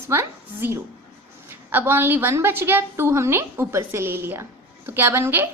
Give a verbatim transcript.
One zero. अब only one बच गया, टू हमने ऊपर से ले लिया, तो क्या बन गए